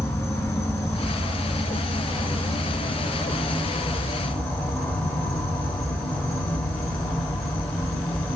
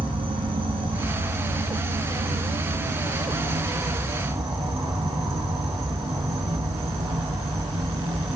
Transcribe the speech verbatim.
(no speech)